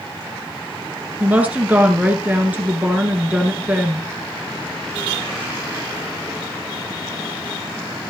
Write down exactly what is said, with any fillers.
He must have gone right down to the barn and done it then.